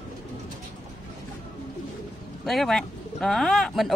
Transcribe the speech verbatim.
Đây các bạn, đó mình